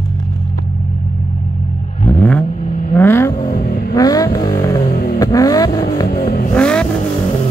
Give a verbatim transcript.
(no speech)